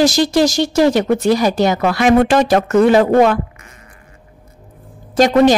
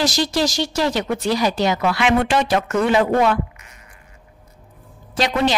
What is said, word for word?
xí chơi xí chơi thì cũng chỉ hai tiền còn hai mươi trâu cho cứ là ua chơi cũng nhẹ